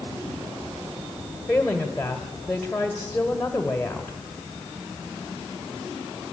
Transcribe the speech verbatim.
Failing at that, they try still another way out.